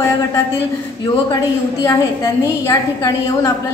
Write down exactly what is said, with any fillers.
वयोगटातील युवक आणि युवती आहे त्यांनी या ठिकाणी येऊन आपल्याला